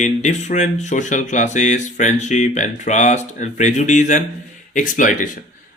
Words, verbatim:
in different social classes, friendship and trust and prejudice and exploitation.